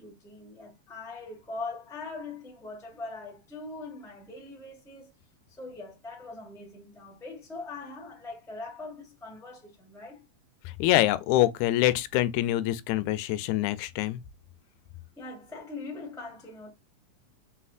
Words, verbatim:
routine, and I recall everything, whatever I do in my daily basis. So yes, that was amazing topic. So I have like wrap up this conversation, right? Yeah, yeah. Okay, let's continue this conversation next time. Yeah, exactly. We will continue.